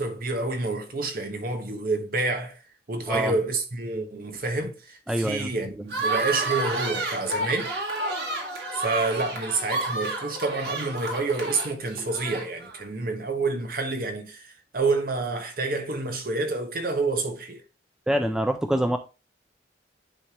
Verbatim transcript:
كبير قوي ما رحتوش، لان هو بيتباع اه. واتغير اسمه، فاهم؟ ايوه ايوه في يعني فهمت. ما بقاش هو هو بتاع زمان. فلا من ساعتها ما رحتوش. طبعا قبل ما يغير اسمه كان فظيع يعني، كان من اول محل يعني، اول ما احتاج اكل مشويات او كده هو صبحي يعني. فعلا انا رحته كذا مره.